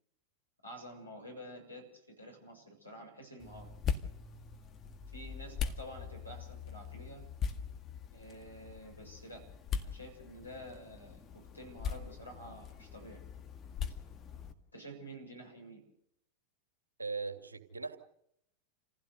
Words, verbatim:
اعظم موهبه جت في تاريخ مصر بصراحه من حيث المهاره. في ناس طبعا هتبقى احسن في العقليه، آه، بس لا، انا شايف ان ده كوكتيل مهارات بصراحه مش طبيعي. انت شايف مين جناح يمين؟ آه، في الجناح